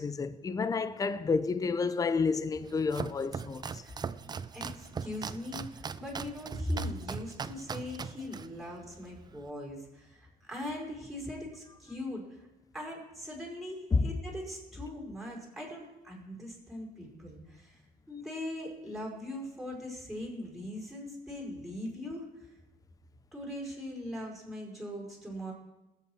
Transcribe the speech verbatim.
Season. Even I cut vegetables while listening to your voice notes. Excuse me, but you know, he used to say he loves my voice and he said it's cute, and suddenly he said it's too much. I don't understand people. They love you for the same reasons they leave you. Today she loves my jokes, tomorrow